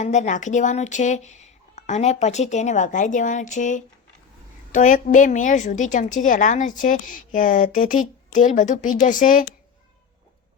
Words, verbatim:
અંદર નાખી દેવાનું છે અને પછી તેને વઘારી દેવાનું છે. તો એક બે મિનિટ સુધી ચમચીથી હલાવવાનું છે, તેથી તેલ બધું પી જશે.